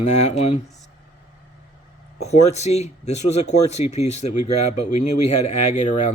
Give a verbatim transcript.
On that one. Quartzy. This was a quartzy piece that we grabbed, but we knew we had agate around